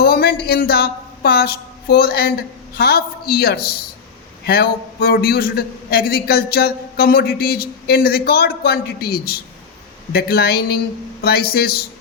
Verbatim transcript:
Government in the past four and half years have produced agriculture commodities in record quantities. Declining prices